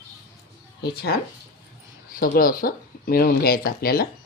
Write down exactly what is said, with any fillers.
हे छान सगळं असं मिळून घ्यायचं आपल्याला.